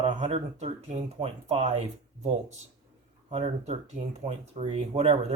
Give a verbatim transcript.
one hundred thirteen point five volts, one hundred thirteen point three, whatever.